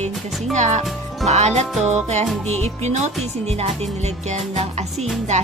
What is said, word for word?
Kasi nga, maalat to, kaya hindi, if you notice, hindi natin nilagyan ng asin dahil